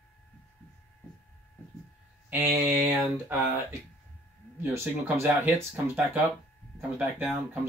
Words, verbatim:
And uh, it, your signal comes out, hits, comes back up, comes back down, comes